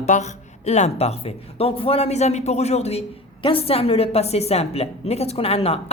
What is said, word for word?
par l'imparfait. Donc voilà mes amis pour aujourd'hui. Qu'est-ce que le passé simple?